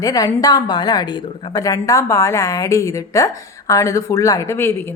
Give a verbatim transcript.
രണ്ടാം പാൽ ആഡ് ചെയ്ത് കൊടുക്കണം. അപ്പം രണ്ടാം പാൽ ആഡ് ചെയ്തിട്ട് ആണിത് ഫുള്ളായിട്ട് വേവിക്കുന്നത്.